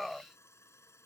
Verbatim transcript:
(no speech)